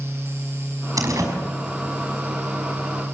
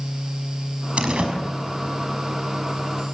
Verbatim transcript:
(no speech)